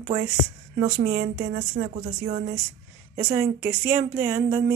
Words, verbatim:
pues nos mienten, hacen acusaciones, ya saben que siempre andan